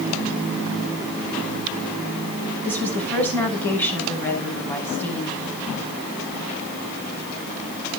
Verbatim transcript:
This was the first navigation of the Red River by steam.